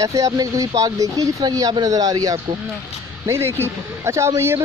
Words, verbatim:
ऐसे आपने कोई पार्क देखी है जिस तरह की यहाँ पे नज़र आ रही है आपको? नहीं देखी। अच्छा आप ये